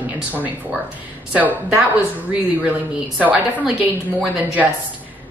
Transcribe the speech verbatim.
and swimming for. So that was really, really neat. So I definitely gained more than just